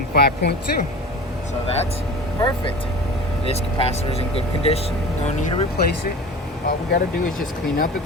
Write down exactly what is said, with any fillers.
five point two. So that's perfect. This capacitor is in good condition. No need to replace it. All we got to do is just clean up its